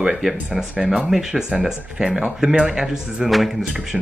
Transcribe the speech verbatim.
By the way, if you haven't sent us fan mail, make sure to send us fan mail. The mailing address is in the link in the description